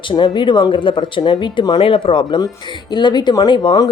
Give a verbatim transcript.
பிரச்சனை, வீடு வாங்குறதுல பிரச்சனை, வீட்டு மனையில் ப்ராப்ளம், இல்லை வீட்டு மனை வாங்க